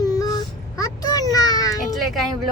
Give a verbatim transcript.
એટલે કાંઈ